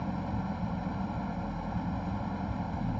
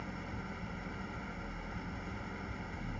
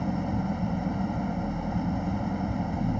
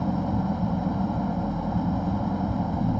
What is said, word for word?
(no speech)